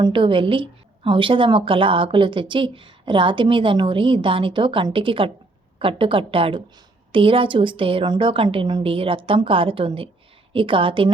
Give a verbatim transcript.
అంటూ వెళ్ళి ఔషధ మొక్కల ఆకులు తెచ్చి రాతి మీద నూరి దానితో కంటికి కట్ కట్టుకట్టాడు. తీరా చూస్తే రెండో కంటి నుండి రక్తం కారుతుంది. ఇక తిన్న